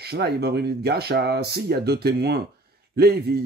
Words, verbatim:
S'il y a deux témoins, Lévi